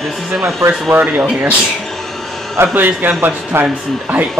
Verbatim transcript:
This isn't my first rodeo here. I played this game a bunch of times and I